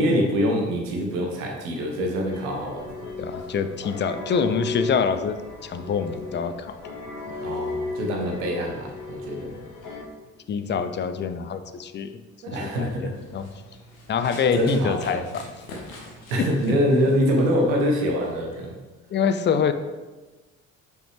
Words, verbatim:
因为你不用，你其实不用采集的，所以算是考好了。对啊，就提早，就我们学校的老师强迫我们都要考。哦，就当个备案啊，我觉得。提早交卷，然后只去只去然后然后还被记者采访。你你你怎么这么快就写完了？因为社会